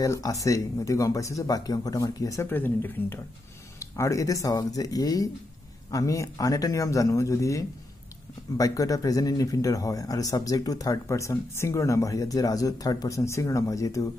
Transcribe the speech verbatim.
L আছে গতি গম পাইছে যে বাকি অংশটা আমাৰ কি আছে প্ৰেজেন্ট ইনডিফিনিটৰ আৰু এতে চাওক যে এই আমি আন এটা নিয়ম জানো যদি বাক্য এটা প্ৰেজেন্ট ইনডিফিনিটৰ হয় আৰু subject to third person singular number ইয়াত যে Raju third person singular number যেটো